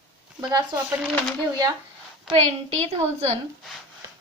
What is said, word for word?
बघा. सो आपण लिहून घेऊया ट्वेंटी थाउजंड